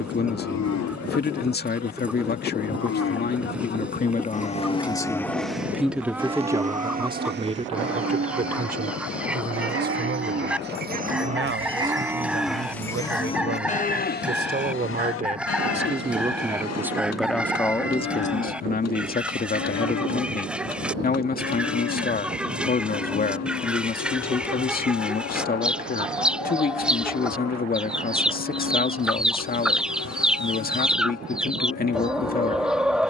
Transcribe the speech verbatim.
Lunacy, fitted inside with every luxury of which the mind of even a prima donna can conceive, painted a vivid yellow that must have made it an object of attention even in its familiar days. And now, something that made me literally with Stella Lamar did. Excuse me looking at it this way, but after all, it is business, and I'm the executive at the head of the company. Now we must find a new star, Lord knows where, and we must retake every scene in which Stella appeared. Two weeks when she was under the weather cost us six thousand dollars salary, and there was half a week we couldn't do any work without her.